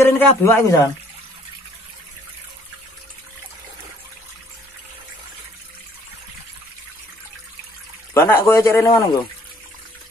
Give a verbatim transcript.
Ini kabeh wae iki, Jan. Banak kowe cerene ngono, Go.